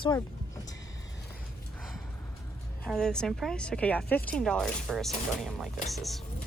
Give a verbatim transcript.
sword. Are they the same price? Okay, yeah, fifteen dollars for a Sangonium like this is